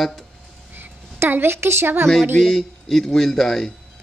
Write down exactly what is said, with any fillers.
Tal vez que ya va a morir. Maybe it will die.